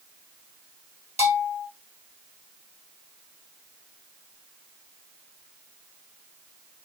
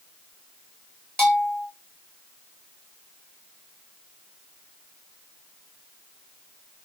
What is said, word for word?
(no speech)